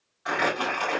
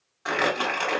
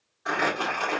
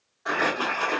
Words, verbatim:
(no speech)